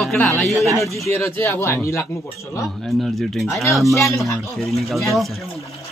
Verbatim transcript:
केटाहरुलाई यो एनर्जी दिएर चाहिँ अब हामी लाग्नु पर्छ ल एनर्जी ड्रिंक आमा फेरि निकाल्दैछ